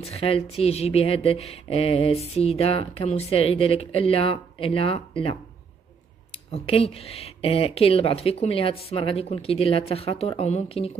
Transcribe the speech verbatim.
خالتي جيبي هاد السيده كمساعده لك، لا لا لا. اوكي. آه كاين البعض فيكم اللي هاد السمر غادي يكون كيدير لها تخاطر او ممكن يكون